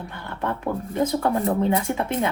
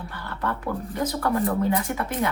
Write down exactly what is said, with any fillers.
hal apapun. Dia suka mendominasi tapi nggak